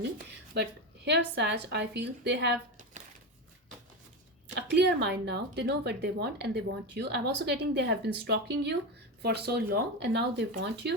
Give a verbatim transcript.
But here Sag, I feel they have a clear mind now. They know what they want and they want you. I'm also getting they have been stalking you for so long and now they want you.